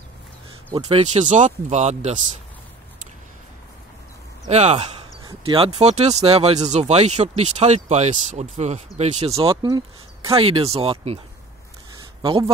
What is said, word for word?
Und welche Sorten waren das? Ja, die Antwort ist, naja, weil sie so weich und nicht haltbar ist. Und für welche Sorten? Keine Sorten. Warum war